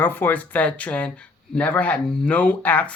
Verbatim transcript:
Air Force veteran, never had no app